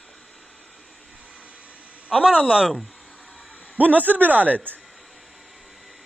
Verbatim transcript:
Aman Allah'ım. Bu nasıl bir alet?